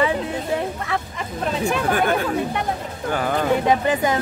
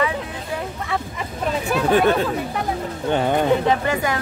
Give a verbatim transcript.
Aprovechemos, hay que fomentar la lectura.